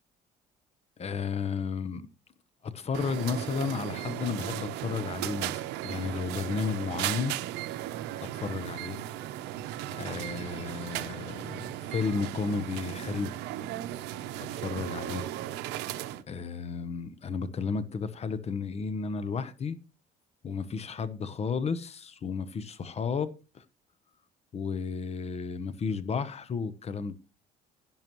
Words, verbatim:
آمم، أتفرّج مثلًا على حد أنا باحب أتفرّج عليه، يعني لو برنامج معيّن أتفرّج عليه، آآ فيلم كوميدي حلو أتفرّج عليه، آمم، أنا باكلّمك كده في حالة إن إيه، إن أنا لوحدي وما فيش حد خالص وما فيش صحاب وما فيش بحر والكلام